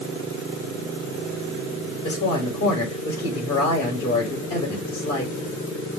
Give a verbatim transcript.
The squaw in the corner was keeping her eye on George with evident dislike.